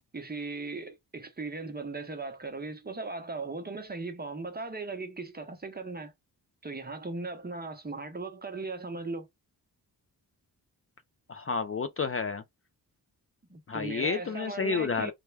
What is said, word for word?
किसी एक्सपीरियंस बंदे से बात करोगे, इसको सब आता हो, वो तुम्हें सही फॉर्म बता देगा कि किस तरह से करना है। तो यहाँ तुमने अपना स्मार्ट वर्क कर लिया समझ लो। हाँ वो तो है। तो हाँ मेरा ये ऐसा तुमने सही मानना है कि उदाहरण